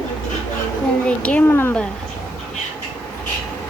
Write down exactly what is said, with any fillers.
இந்த கேம் நம்ம